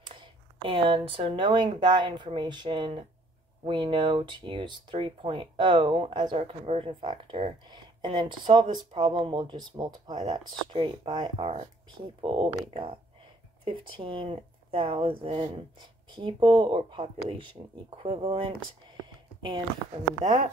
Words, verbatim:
And so knowing that information, we know to use three point oh as our conversion factor. And then to solve this problem, we'll just multiply that straight by our people. We got fifteen thousand people or population equivalent. And from that,